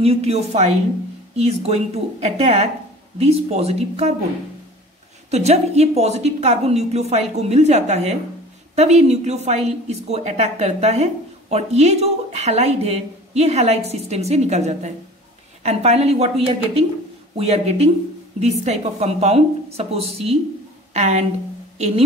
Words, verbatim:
Nucleophile is going to attack this positive carbon. तो जब ये पॉजिटिव कार्बन न्यूक्लियोफाइल को मिल जाता है तब ये न्यूक्लियोफाइल इसको अटैक करता है और ये जो हैलाइड है ये हैलाइड सिस्टम से निकल जाता है। And finally what we are getting, we are getting this type of compound, suppose C and